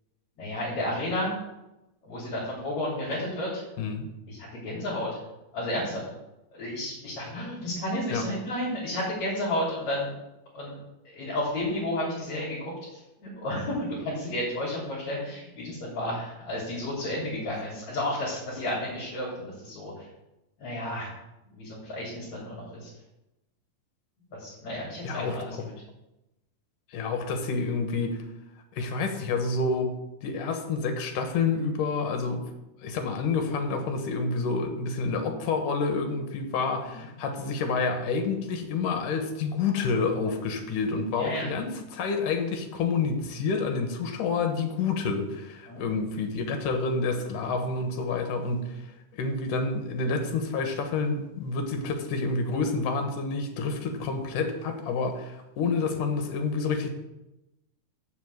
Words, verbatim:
Na ja, in der Arena, wo sie dann von Drogon gerettet wird, Mhm. ich hatte Gänsehaut. Also ernsthaft. Ich ich dachte: „Das kann jetzt nicht Ja. sein, nein!“ Ich hatte Gänsehaut und dann und in auf dem Niveau habe ich die Serie geguckt und du kannst dir die Enttäuschung vorstellen, wie das dann war, als die so zu Ende gegangen ist. Also auch, dass dass sie am Ende stirbt und dass es so, na ja, wie so 'n Gleichnis dann nur noch ist. Was, na ja, ich hätte es Ja, mir auch einfach anders auch gewünscht. ja, auch, dass sie irgendwie ich weiß nicht, also so die ersten sechs Staffeln über also, ich sage mal, angefangen davon, dass sie irgendwie so 'n bisschen in der Opferrolle irgendwie war, Mhm. hat sie sich aber ja eigentlich immer als die Gute aufgespielt und war Ja, auch die ja. ganze Zeit eigentlich kommuniziert an den Zuschauer die Gute Mhm. irgendwie, die Retterin der Sklaven und so weiter. Und irgendwie dann in den letzten zwei Staffeln wird sie plötzlich irgendwie größenwahnsinnig, driftet komplett ab, aber ohne dass man das irgendwie so richtig